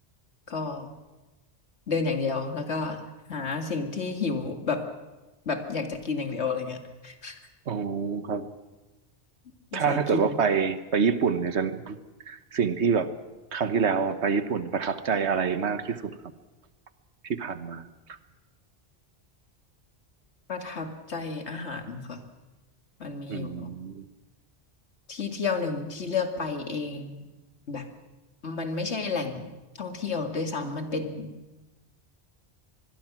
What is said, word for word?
ก็เดินอย่างเดียวแล้วก็หาสิ่งที่หิวแบบแบบอยากจะกินอย่างเดียวอะไรเงี้ยโอ้ครับถ้าถ้าเกิดว่าไปไปญี่ปุ่นเนี่ยฉันสิ่งที่แบบครั้งที่แล้วอะไปญี่ปุ่นประทับใจอะไรมากที่สุดครับที่ผ่านมาประทับใจอาหารค่ะมันมีอือยู่มที่เที่ยวหนึ่งที่เลือกไปเองแบบมันไม่ใช่แหล่งท่องเที่ยวด้วยซ้ำมันเป็น